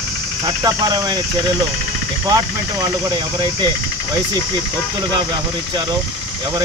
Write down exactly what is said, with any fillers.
చట్టపరమైన చర్యలు డిపార్ట్మెంట్ వాళ్ళు కూడా ఎవరైతే వైసీపీ తొత్తులుగా వ్యవహరించారో ఎవరైతే